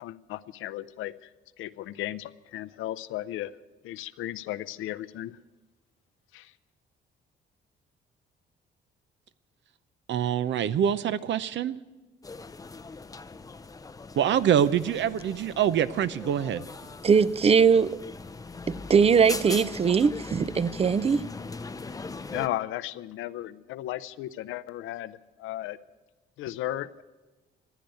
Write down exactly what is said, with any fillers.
coming off, you can't really play skateboarding games on handheld, so I need a big screen so I could see everything. All right, who else had a question? Well, I'll go. Did you ever, did you, oh yeah, Crunchy, go ahead. Did you, do you like to eat sweets and candy? No, I've actually never, never liked sweets. I never had uh, dessert.